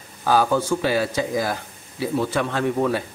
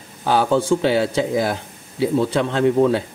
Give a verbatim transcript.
À, con súp này là chạy điện một trăm hai mươi vôn này.